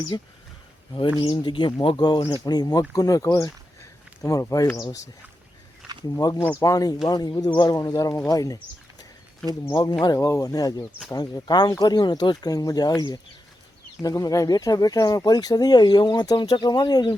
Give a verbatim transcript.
હવે એની જગ્યાએ મગ આવો ને પણ એ મગ કોને કહે તમારો ભાઈ આવશે. એ મગમાં પાણી બાણી બધું વારવાનું તારામાં ભાઈ નહીં. બધું મગ મારે વાવવા નહીં આજે, કારણ કે કામ કર્યું ને તો જ કંઈક મજા આવી જાય. અને ગમે કાંઈ બેઠા બેઠા અમે પરીક્ષા થઈ આવી હું તમે ચક્કર મારી આવજો